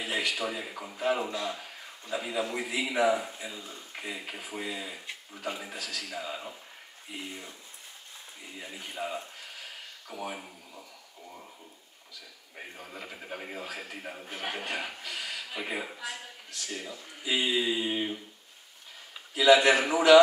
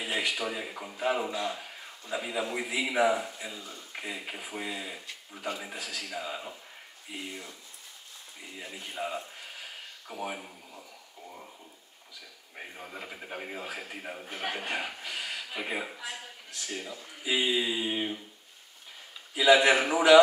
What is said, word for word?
Aquella historia que contaron, una, una vida muy digna en, que, que fue brutalmente asesinada, ¿no? y, y aniquilada. Como en, como, no sé, me he ido, de repente me ha venido a Argentina, de repente, porque, sí, ¿no? Y, y la ternura